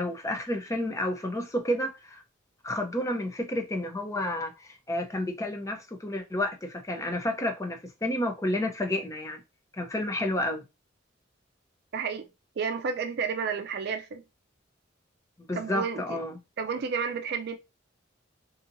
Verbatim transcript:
وفي آخر الفيلم أو في نُصّه كده خضّونا من فكرة إن هو آآ كان بيكلّم نَفْسه طول الوقت، فكان أنا فاكرة كُنّا في السينما وكُلّنا اتفاجئنا يعني، كان فيلم حلو أوي. ده حقيقي، هي المفاجأة دي تقريبًا اللي محلّية الفيلم. طب بالضبط وأنتِ آه. طب وأنتِ كمان بتحبي